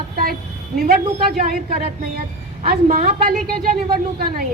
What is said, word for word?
निवडणुका जाहीर करत नाहीत. आज महापालिकेच्या निवडणुका नाही.